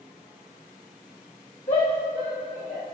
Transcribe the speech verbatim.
(no speech)